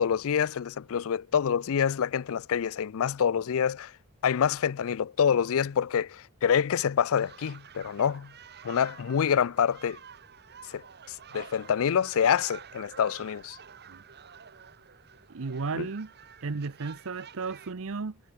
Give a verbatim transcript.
todos los días, el desempleo sube todos los días, la gente en las calles hay más todos los días, hay más fentanilo todos los días porque cree que se pasa de aquí, pero no. Una muy gran parte se- de fentanilo se hace en Estados Unidos. Igual, en defensa de Estados Unidos,